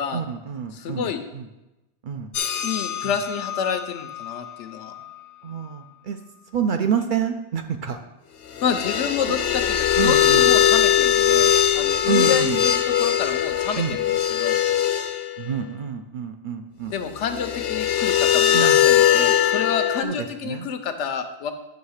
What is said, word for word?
がすごいいいプラスに働いてるのかなっていうのは。あえそうなりません？なんかまあ自分もどっちかっていうともう冷めてるんで、あの言い合いするところからもう冷めてるんですけど、うんうんうんうんうん、でも感情的に来る方もいらっしゃるので、それは感情的に来る方は